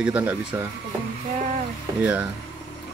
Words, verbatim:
kita nggak bisa. Iya.